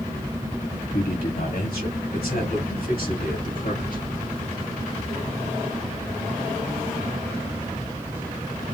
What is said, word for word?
Judy did not answer, but sat looking fixedly at the current.